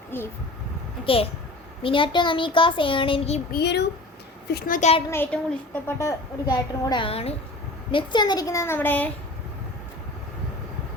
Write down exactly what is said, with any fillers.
Leave. Okay, മിനാറ്റോനമീക്കാസയാണ് എനിക്ക് ഈ ഒരു ഫിഷ്മ ക്യാരക്ടറിന് ഏറ്റവും കൂടുതൽ ഇഷ്ടപ്പെട്ട ഒരു ക്യാരക്ടറും കൂടെ ആണ്. നെക്സ്റ്റ് വന്നിരിക്കുന്നത് നമ്മുടെ